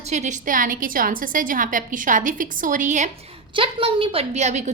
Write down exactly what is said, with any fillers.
अच्छे रिश्ते आने के चांसेस है, जहाँ पे आपकी शादी फिक्स हो रही है। चट मंगनी पट भी अभी कुछ